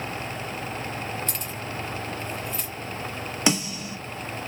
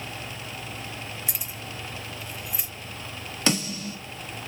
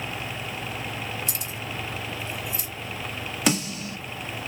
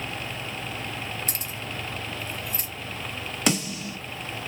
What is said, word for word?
(no speech)